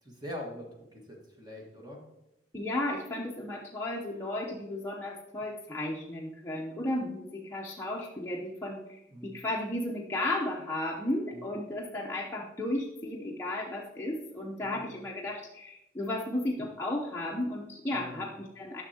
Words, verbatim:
Zu sehr unter Druck gesetzt vielleicht, oder? Ja, ich fand es immer toll, so Leute, die besonders toll zeichnen können oder Musiker, Schauspieler, die von die Mhm. quasi wie so 'ne Gabe haben Mhm. und das dann einfach durchziehen, egal was ist. Und da hatte ich Mhm. immer gedacht: „So was muss ich doch auch haben.“ Und ja, habe Mhm. mich dann